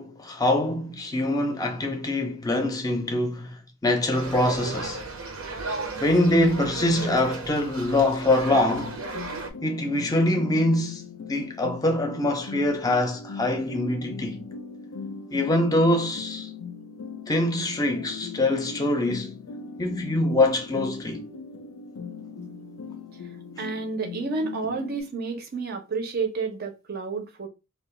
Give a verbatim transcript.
how human activity blends into natural processes. When they persist after lo- for long, it usually means the upper atmosphere has high humidity. Even those thin streaks tell stories if you watch closely. And even all this makes me appreciated the cloud